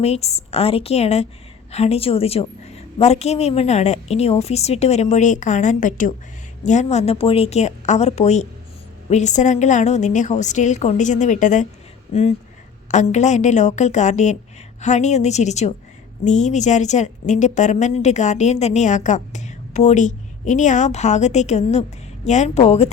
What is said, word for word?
Meats ആരൊക്കെയാണ്? Honey ചോദിച്ചു. Working വിമനാണ്. ഇനി ഓഫീസ് വിട്ട് വരുമ്പോഴേ കാണാൻ പറ്റൂ. ഞാൻ വന്നപ്പോഴേക്ക് അവർ പോയി. വിൽസൺ അങ്കിളാണോ നിന്നെ ഹോസ്റ്റലിൽ കൊണ്ടുചെന്ന് വിട്ടത്? അങ്കിളാ എൻ്റെ ലോക്കൽ ഗാർഡിയൻ. ഹണി ഒന്ന് ചിരിച്ചു. നീ വിചാരിച്ചാൽ നിന്റെ പെർമനൻ്റ് ഗാർഡിയൻ തന്നെയാക്കാം. പോടി, ഇനി ആ ഭാഗത്തേക്കൊന്നും ഞാൻ പോകത്തില്ല.